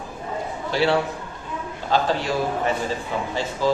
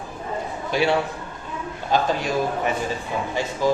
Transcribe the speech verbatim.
So you know, after you graduated from high school,